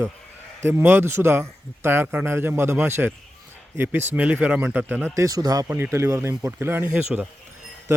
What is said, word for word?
ते मधसुद्धा तयार करणाऱ्या ज्या मधमाशा आहेत, एपिस मेलिफेरा म्हणतात त्यांना, ते सुद्धा आपण इटलीवरून इम्पोर्ट केलं आणि हे सुद्धा